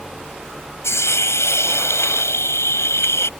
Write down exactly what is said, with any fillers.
(no speech)